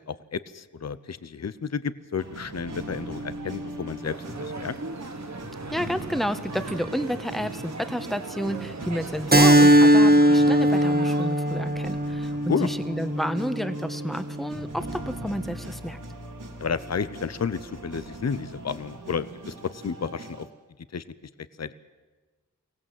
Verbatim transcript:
auch Apps oder technische Hilfsmittel gibt, sollten schnell Wetteränderungen erkennen, bevor man selbst etwas merkt? Ja, ganz genau. Es gibt auch viele Unwetter-Apps und Wetterstationen, die mit Sensoren und Alarmen schnelle Wetterumschwünge früh erkennen. Und sie Cool. schicken dann Warnungen direkt aufs Smartphone, oft noch bevor man selbst was merkt. Aber da frage ich mich dann schon, wie zuverlässig sind denn diese Warnungen? Oder gibt es trotzdem Überraschungen, auf die die Technik nicht rechtzeitig